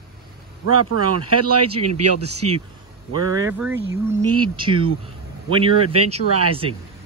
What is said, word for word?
Wraparound headlights, you're going to be able to see wherever you need to when you're adventurizing.